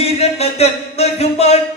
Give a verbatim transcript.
Rất là tận nơi thương ban